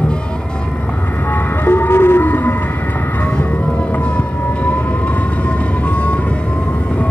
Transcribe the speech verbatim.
(no speech)